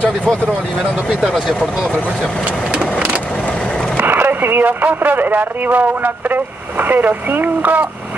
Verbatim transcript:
Charlie Foxtrot liberando pista, gracias por todo, frecuencia. Recibido Foxtrot, el arribo uno tres cero cinco.